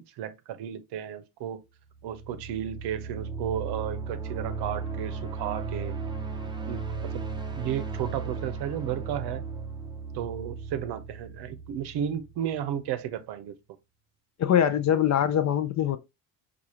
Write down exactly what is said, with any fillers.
Select कर ही लेते हैं उसको, उसको छील के फिर उसको अ, एक अच्छी तरह काट के, सुखा के, उम, मतलब ये एक छोटा प्रोसेस है जो घर का है, तो उससे बनाते हैं। अ, एक मशीन में हम कैसे कर पाएँगे उसको? देखो यार, जब लार्ज अमाउंट में हो